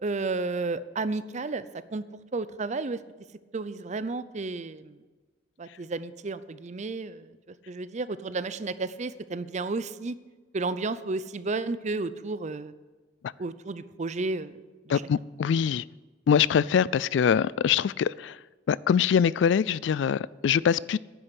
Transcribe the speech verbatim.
Heu, amical, ça compte pour toi au travail ou est-ce que tu sectorises vraiment tes bah, tes «amitiés» entre guillemets, heu, tu vois ce que je veux dire? Autour de la machine à café, est-ce que tu aimes bien aussi que l'ambiance soit aussi bonne qu'autour, heu, Bah autour du projet, heu, de Heu, m chacun? oui, moi je préfère parce que, heu, je trouve que, bah, comme je dis à mes collègues, je veux dire, heu, je passe plus